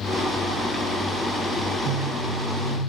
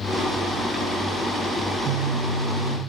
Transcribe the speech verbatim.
(no speech)